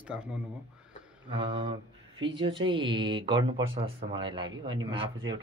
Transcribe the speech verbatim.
आफ्नो अनुभव फिजियो चाहिँ गर्नुपर्छ जस्तो मलाई लाग्यो अनि म आफू चाहिँ